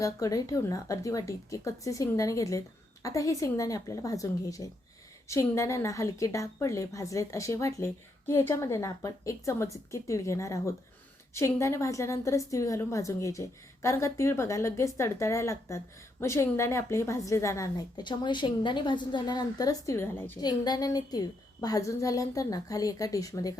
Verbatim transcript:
कढई ठेवून अर्धी वाटी इतके कच्चे शेंगदाणे घेतलेत. आता हे शेंगदाणे आपल्याला भाजून घ्यायचे आहेत. शेंगदाण्यांना हलके डाग पडले, भाजलेत असे वाटले की ह्याच्यामध्ये ना आपण एक चमच इतके तीळ घेणार आहोत. शेंगदाणे भाजल्यानंतरच तीळ घालून भाजून घ्यायचे, कारण का तीळ बघा लगेच तडतडायला लागतात, मग शेंगदाणे आपले हे भाजले जाणार नाहीत. त्याच्यामुळे शेंगदाणे भाजून झाल्यानंतरच तीळ घालायचे. शेंगदाणे आणि तीळ भाजून झाल्यानंतर ना खाली एका डिशमध्ये